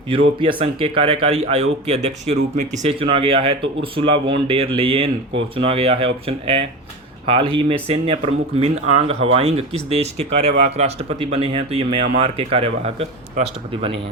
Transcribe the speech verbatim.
यूरोपीय संघ के कार्यकारी आयोग के अध्यक्ष के रूप में किसे चुना गया है? तो उर्सुला वॉन डेर लेयेन को चुना गया है, ऑप्शन ए। हाल ही में सैन्य प्रमुख मिन आंग हवाइंग किस देश के कार्यवाहक राष्ट्रपति बने हैं? तो ये म्यांमार के कार्यवाहक राष्ट्रपति बने हैं।